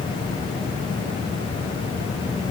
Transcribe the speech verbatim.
(no speech)